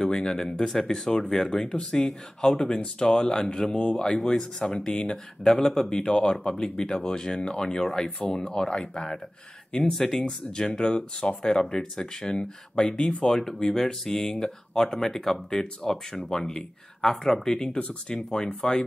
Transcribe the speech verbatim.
doing, and in this episode we are going to see how to install and remove iOS seventeen developer beta or public beta version on your iPhone or iPad. In settings general software update section, by default we were seeing automatic updates option only. After updating to sixteen point five,